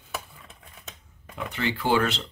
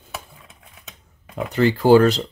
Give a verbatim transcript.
about three quarters